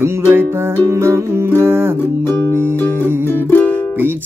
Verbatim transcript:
Tung ray tan nang nang manim